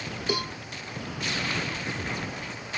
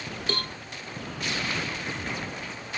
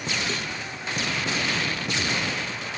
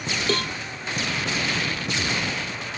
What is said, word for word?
(no speech)